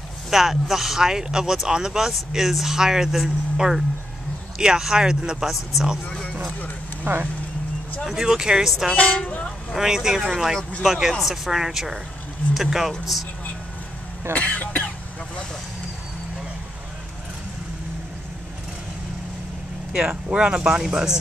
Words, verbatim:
that the height of what's on the bus is higher than, or yeah, higher than the bus itself. Yeah. Alright. And people carry stuff, or anything from like buckets to furniture to goats. Yeah. Yeah, we're on a Bonnie bus.